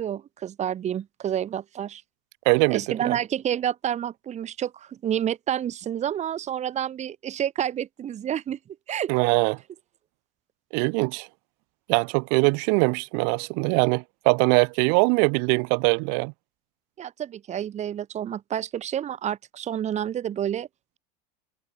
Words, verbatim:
kızlar diyeyim, kız evlatlar. Öyle midir Eskiden ya? erkek evlatlar makbulmuş, çok nimettenmişsiniz ama sonradan bir şey kaybettiniz yani. He. İlginç. Yani çok öyle düşünmemiştim ben aslında. Yani kadın erkeği olmuyor bildiğim kadarıyla yani. Ya tabii ki hayırlı evlat olmak başka bir şey ama artık son dönemde de böyle